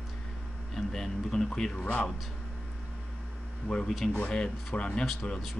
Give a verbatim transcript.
and then we're going to create a route where we can go ahead for our next tutorial. This